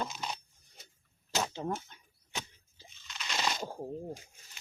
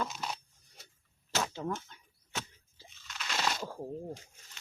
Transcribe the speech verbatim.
ตรงนี้โอ้โห